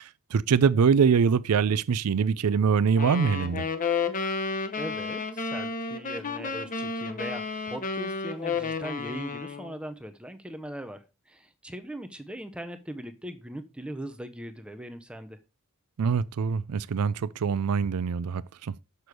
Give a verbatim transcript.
Türkçede böyle yayılıp yerleşmiş yeni bir kelime örneği var mı elinde? Evet, selfie yerine öz çekim veya podcast yerine dijital yayın gibi sonradan türetilen kelimeler var. Çevrim içi de internetle birlikte günlük dili hızla girdi ve benimsendi. Evet, doğru. Eskiden çokça online deniyordu, haklısın.